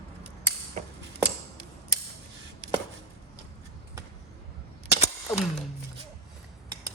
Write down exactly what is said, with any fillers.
อืม